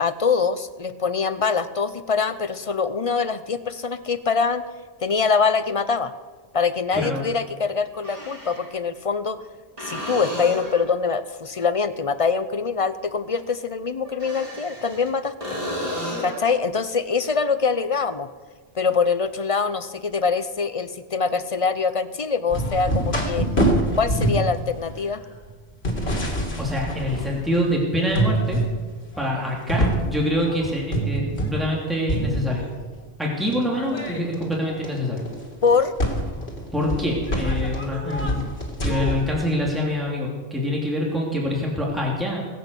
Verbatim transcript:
a todos les ponían balas, todos disparaban, pero solo una de las diez personas que disparaban tenía la bala que mataba, para que nadie claro. tuviera que cargar con la culpa, porque en el fondo, si tú estás en un pelotón de fusilamiento y matáis a un criminal, te conviertes en el mismo criminal que él, también mataste, ¿cachai? Entonces, eso era lo que alegábamos. Pero por el otro lado, no sé qué te parece el sistema carcelario acá en Chile, pues, o sea, como que, ¿cuál sería la alternativa? O sea, en el sentido de pena de muerte, para acá, yo creo que es, es, es completamente innecesario. Aquí, por lo menos, es, es completamente innecesario. ¿Por? ¿Por qué? Eh, una, una, el alcance que le hacía a mi amigo, que tiene que ver con que, por ejemplo, allá